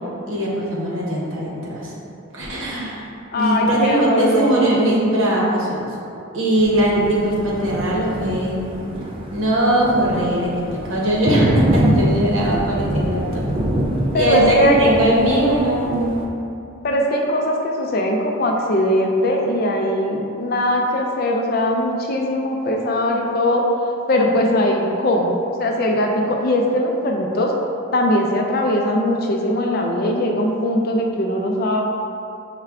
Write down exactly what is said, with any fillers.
Y después fuimos las llantas detrás. Y Ay, qué prácticamente se murió horror. mis brazos. Y, la, y pues para enterrarlo fue, no, fue horrible, qué pecado. Yo lloraba, yo lloraba por ese gato. Y Pero ella es se quedó que, conmigo. pero es que hay cosas que suceden como accidente y hay nada que hacer, o sea, da muchísimo pesar y todo, pero pues ahí, ¿cómo? O sea, si el gatico, y es que los perritos también se atraviesan muchísimo en la vida y llega un punto en el que uno no sabe